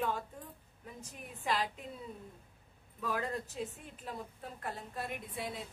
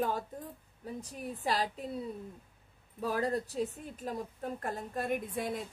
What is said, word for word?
cloth మంచి satin border వచ్చేసి ఇట్లా మొత్తం కలంకారీ డిజైన్ అయితే